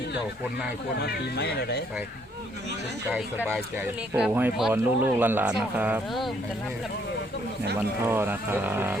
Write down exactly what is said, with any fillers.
เจ้าคนนายคนปีไม้อะไรไปสุขกายสบายใจปู่ให้พรลูกๆหลานๆนะครับในวันพ่อนะครับ